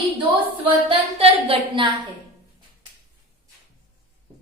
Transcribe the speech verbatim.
दो स्वतंत्र घटना है।